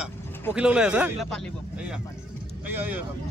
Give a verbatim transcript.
পখিলা ওলাই আছে